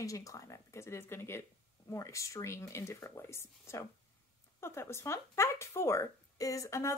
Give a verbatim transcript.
changing climate, because it is going to get more extreme in different ways. So I thought that was fun. Fact four is another